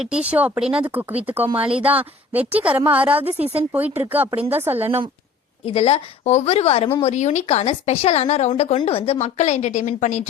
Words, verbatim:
Reality show அப்படின்னு அது cook with கோமாளி தான். வெற்றிகரமா ஆறாவது சீசன் போயிட்டு இருக்கு அப்படின்னு தான் சொல்லணும். இதுல ஒவ்வொரு வாரமும் ஒரு யூனிக்கான ஸ்பெஷலான ரவுண்டை கொண்டு வந்து மக்களை என்டர்டெயின்மெண்ட் பண்ணிட்டு